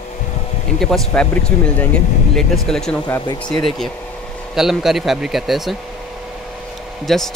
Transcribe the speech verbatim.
इनके पास फैब्रिक्स भी मिल जाएंगे, लेटेस्ट कलेक्शन ऑफ फैब्रिक्स। ये देखिए कलमकारी फैब्रिक कहते हैं इसे। जस्ट